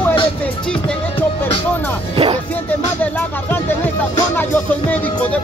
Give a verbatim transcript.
Tú eres el chiste hecho persona. Se siente más de la garganta en esta zona. Yo soy médico de